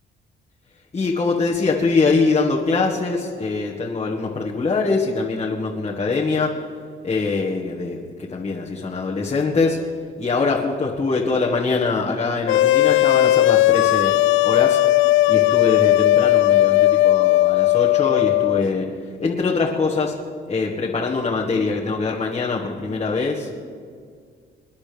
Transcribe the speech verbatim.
Y como te decía, estoy ahí dando clases, eh, tengo alumnos particulares y también alumnos de una academia, eh, de- que también así son adolescentes. Y ahora justo estuve toda la mañana acá en Argentina, ya van a ser las trece horas, y estuve desde temprano, me levanté tipo a las ocho y estuve, entre otras cosas, eh, preparando una materia que tengo que dar mañana por primera vez.